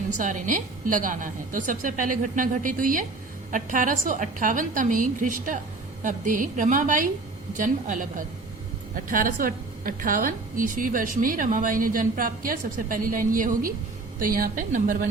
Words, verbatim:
अनुसार इन्हें लगाना है। तो सबसे पहले घटना घटित हुई है अठारह सौ अट्ठावन तमे ख्रीष्टाब्दे रमाबाई जन्म अलभत। अठारह सौ अट्ठावन ईस्वी वर्ष में रमाबाई ने जन्म प्राप्त किया। सबसे पहली लाइन ये होगी। तो यहाँ पे नंबर वन